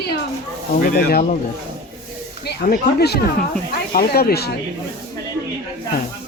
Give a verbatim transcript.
অঙ্কটা ভালো, আমি খুব বেশি না, হালকা বেশি। হ্যাঁ